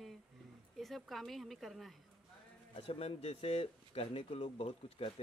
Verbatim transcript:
ये सब कामें हमें करना है। अच्छा मैम, जैसे कहने को लोग बहुत कुछ कहते हैं